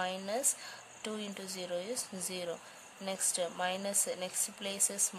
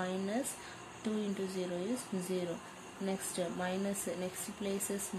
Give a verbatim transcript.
minus two into zero is zero. Next minus next place is